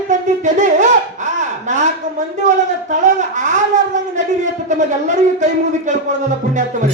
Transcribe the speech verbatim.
ತಂದಿದ್ದೇನೆ. ನಾಲ್ಕು ಮಂದಿ ಒಳಗ ತಳಗ ಆಲಾರ್ದಂಗ ನಡೀರಿ ಅಂತ ತಮಗೆಲ್ಲರಿಗೂ ಕೈ ಮುಗಿದು ಕೇಳ್ಕೊಳ್ಳೋದನ್ನ ಪುಣ್ಯಾತ್ಮ.